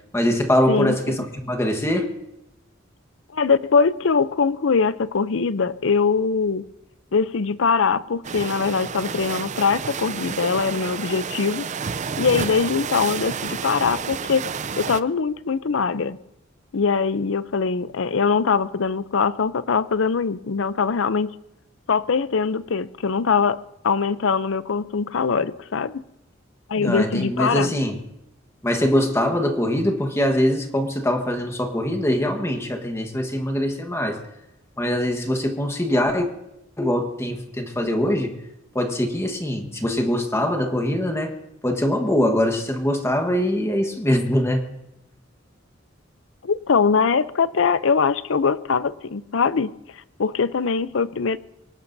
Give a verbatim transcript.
Mas aí você parou por essa Sim. questão de emagrecer? É, depois que eu concluí essa corrida, eu decidi parar, porque na verdade estava treinando para essa corrida, ela era o meu objetivo. E aí desde então eu decidi parar porque eu estava muito, muito magra. E aí eu falei, é, eu não estava fazendo musculação, só estava fazendo isso. Então eu estava realmente só perdendo peso, porque eu não estava aumentando o meu consumo calórico, sabe? Aí eu Ah, decidi entendi. Mas parar. assim, mas você gostava da corrida? Porque às vezes, como você estava fazendo só corrida, e realmente a tendência vai ser emagrecer mais. Mas às vezes, se você conciliar, igual tem, tento fazer hoje, pode ser que, assim, se você gostava da corrida, né? Pode ser uma boa. Agora, se você não gostava, aí é isso mesmo, né? Então, na época até eu acho que eu gostava sim, sabe? Porque também foi o primeiro